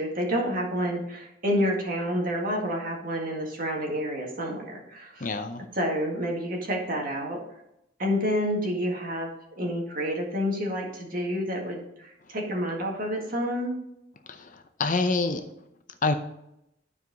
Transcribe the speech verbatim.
If they don't have one in your town, they're liable to have one in the surrounding area somewhere. Yeah. So maybe you could check that out. And then do you have any creative things you like to do that would take your mind off of it some? I I